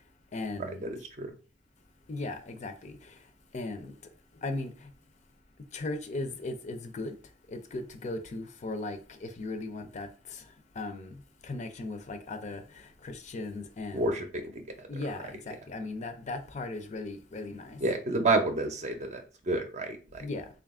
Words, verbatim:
And right, that is true. Yeah, exactly. And I mean, church is it's it's good. It's good to go to for like if you really want that um, connection with like other Christians and worshiping together. Yeah, right? Exactly. Yeah. I mean that that part is really really nice. Yeah, because the Bible does say that that's good, right? Like yeah.